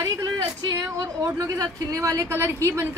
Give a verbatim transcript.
सारे कलर अच्छे हैं और ओढ़नों के साथ खिलने वाले कलर ही बनकर